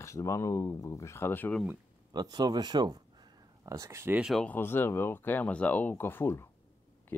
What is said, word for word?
כשדיברנו באחד השיעורים, רצו ושוב. אז כשיש אור חוזר ואור קיים, אז האור הוא כפול. כי